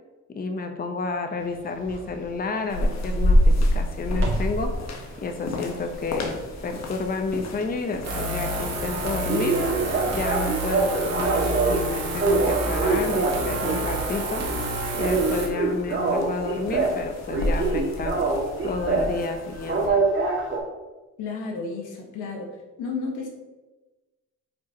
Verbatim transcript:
y me pongo a revisar mi celular a ver qué notificaciones tengo y eso siento que perturba mi sueño y después ya intento dormir, ya no puedo dormir, tengo que parar, me dejo un ratito y después ya me vuelvo a dormir, pero pues ya afecta todo el día siguiente. Claro, Isa, claro. No, no te